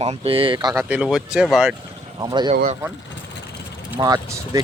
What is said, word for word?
পাম্পে কাকা তেল ভরছে, বাট আমরা যাবো এখন মাছ দেখতে।